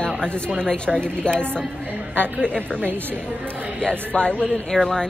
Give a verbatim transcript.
Now, I just want to make sure I give you guys some accurate information. Yes, fly with an airline